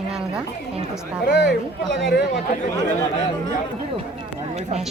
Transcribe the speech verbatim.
ఫైనల్గా శంకుస్థాపన నెక్స్ట్